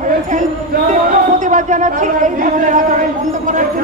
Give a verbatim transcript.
প্রতিবাদ জানাচ্ছি এই ধরনের আচরণ বন্ধ করার জন্য।